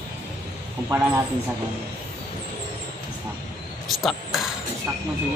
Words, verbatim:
Kumpara natin sa ganyan. Stock. Stock. Stock mo